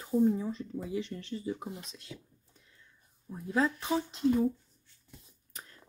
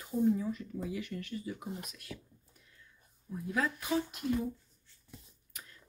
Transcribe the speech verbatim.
trop mignon. Vous voyez, je viens juste de commencer. On y va tranquillou.